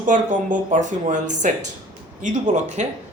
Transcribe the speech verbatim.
super combo perfume oil set Eid উপলক্ষে